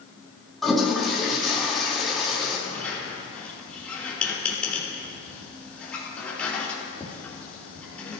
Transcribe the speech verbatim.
(no speech)